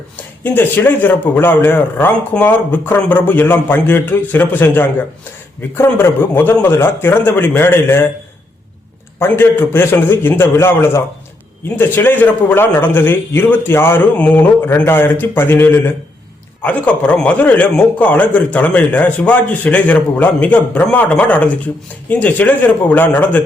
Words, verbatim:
இந்த சிலை திறப்பு விழாவில் ராம்குமார், விக்ரம் பிரபு எல்லாம் பங்கேற்று சிறப்பு செஞ்சாங்க. விக்ரம் பிரபு முதன் முதலாக திறந்தவெளி மேடையில் பங்கேற்று பேசினது இந்த விழாவில் தான். இந்த சிலை திறப்பு விழா நடந்தது இருபத்தி ஆறு மூணு ரெண்டாயிரத்தி பதினேழுல. அதுக்கப்புறம் மதுரையில் மு க அழகிரி தலைமையில் சிவாஜி சிலை திறப்பு விழா மிக பிரம்மாண்டமாக நடந்துச்சு. இந்த சிலை திறப்பு விழா நடந்த